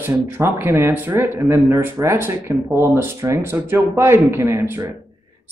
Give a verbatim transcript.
Trump can answer it, and then Nurse Ratched can pull on the string so Joe Biden can answer it.